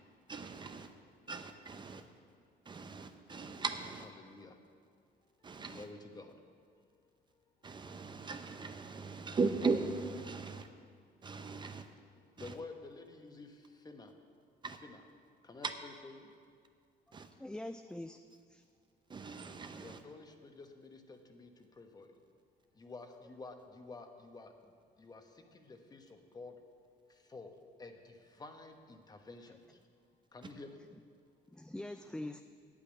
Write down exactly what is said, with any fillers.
Hallelujah. Glory to God. The word, the lady uses finna. Finna. Can I pray for you? Yes, please. The Holy Spirit just ministered to me to pray for you. You are, you are, you are, you are, you are seeking the face of God for a divine intervention. Can you hear me? Yes, please.